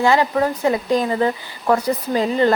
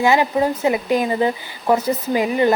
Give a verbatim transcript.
ഞാൻ എപ്പോഴും സെലക്ട് ചെയ്യുന്നത് കുറച്ച് സ്മെല്ലുള്ള